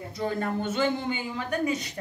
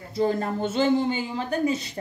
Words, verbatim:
جوی نموزوی مومی اومده نشته